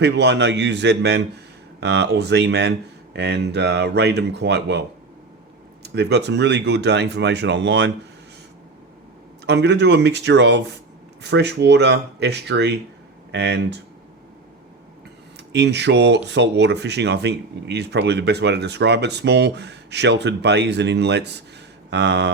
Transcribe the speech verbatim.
people I know use Z-Man uh, or Z-Man and uh, rate them quite well. They've got some really good uh, information online. I'm going to do a mixture of freshwater, estuary, and inshore saltwater fishing, I think is probably the best way to describe it. Small sheltered bays and inlets. Uh,